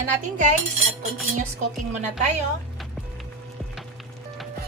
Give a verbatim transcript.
natin guys at continuous cooking muna tayo.